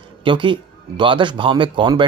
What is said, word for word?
क्योंकि द्वादश भाव में कौन बैठे